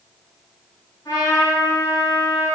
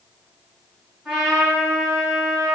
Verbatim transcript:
(no speech)